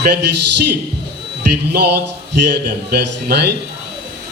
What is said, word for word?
But the sheep did not hear them. Verse nine.